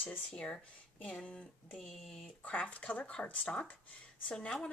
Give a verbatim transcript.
here in the craft color cardstock. So now what